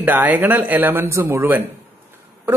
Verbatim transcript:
diagonal elements മുഴുവൻ ഒരു